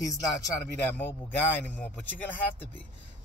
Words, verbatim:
he's not trying to be that mobile guy anymore, but you're going to have to be.